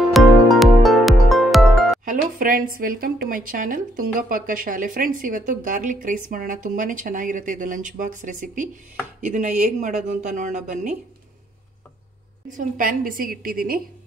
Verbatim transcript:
Hello friends, welcome to my channel Tunga ಪಾಕ ಶಾಲೆ. Friends, ಇವತ್ತು ಗಾರ್ಲಿಕ್ ರೈಸ್ ಮಾಡೋಣ. ತುಂಬಾನೇ ಚೆನ್ನಾಗಿರುತ್ತೆ ಇದು ಲಂಚ್ ಬಾಕ್ಸ್ ರೆಸಿಪಿ. ಇದನ್ನ ಹೇಗೆ ಮಾಡೋದು ಅಂತ ನೋಡೋಣ ಬನ್ನಿ. ಒಂದು ಪ್ಯಾನ್ ಬಿಸಿಗೆ ಇಟ್ಟಿದ್ದೀನಿ.